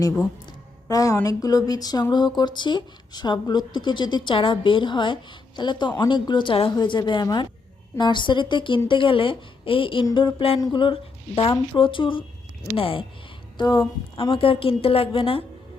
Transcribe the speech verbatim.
নেব। প্রায় অনেকগুলো বীজ সংগ্রহ করছি, সবগুলোর থেকে যদি চারা বের হয় তাহলে তো অনেকগুলো চারা হয়ে যাবে আমার। নার্সারিতে কিনতে গেলে এই ইনডোর প্ল্যান্টগুলোর দাম প্রচুর নেয়, তো আমাকে আর কিনতে লাগবে না।